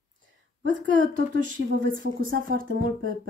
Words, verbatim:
Văd că totuși vă veți focusa foarte mult pe